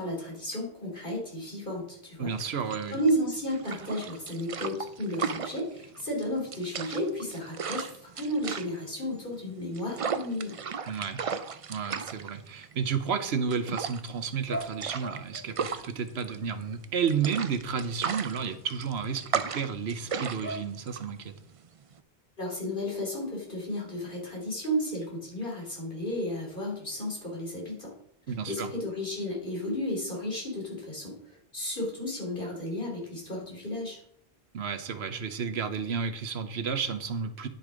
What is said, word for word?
la tradition concrète et vivante, tu vois. Bien sûr, oui, oui. Quand les anciens partagent leurs anecdotes ou leurs objets, ça donne envie d'échanger, puis ça rapproche vraiment les générations autour d'une mémoire commune. Ouais, ouais, c'est vrai. Mais tu crois que ces nouvelles façons de transmettre la tradition, là, est-ce qu'elles peuvent peut-être pas devenir elles-mêmes des traditions, ou alors il y a toujours un risque de perdre l'esprit d'origine? Ça, ça m'inquiète. Alors ces nouvelles façons peuvent devenir de vraies traditions si elles continuent à rassembler et à avoir du sens pour les habitants. Bien sûr. L'esprit d'origine évolue et s'enrichit de toute façon, surtout si on garde un lien avec l'histoire du village. Ouais, c'est vrai. Je vais essayer de garder le lien avec l'histoire du village. Ça me semble le plus